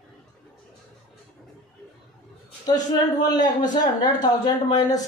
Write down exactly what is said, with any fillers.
तो student one lakh में से हंड्रेड थाउजेंड माइनस